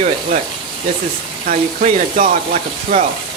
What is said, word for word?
Do it, look. This is how you clean a dog like a pro.